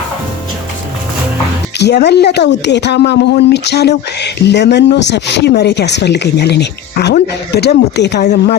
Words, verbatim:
የበለጠ ውጤታማ መሆን የሚቻለው ለመኖ ሰፊ መሬት ያስፈልገኛል። እኔ አሁን በደንብ ውጤታማ